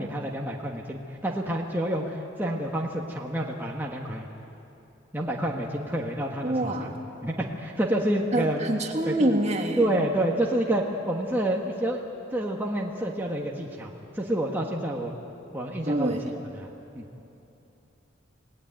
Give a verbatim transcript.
给他的两百块美金，但是他就用这样的方式巧妙的把那两块两百块美金退回到他的手上。这就是一个、呃、很聪明哎。对对，这是一个我们这一些这个方面社交的一个技巧，这是我到现在我我印象都很记得的。